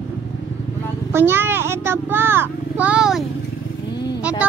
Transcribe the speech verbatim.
Kunyari, ito po, phone. Hmm, ito